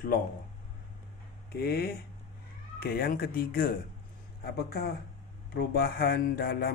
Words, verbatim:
floor. Okey. Okey, yang ketiga, apakah perubahan dalam